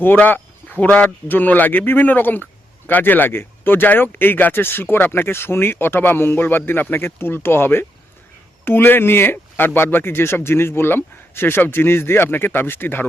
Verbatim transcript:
ফোড়া ফোড়ার জন্য লাগে, বিভিন্ন রকম কাজে লাগে। তো যাই হোক, এই গাছের শিকড় আপনাকে শনি অথবা মঙ্গলবার দিন আপনাকে তুলতে হবে। তুলে নিয়ে আর বাদবাকি যেসব জিনিস বললাম সেই সব জিনিস দিয়ে আপনাকে তাবিজটি ধারণ